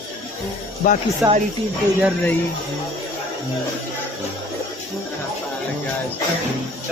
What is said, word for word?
बाकी सारी टीम तो इधर रही।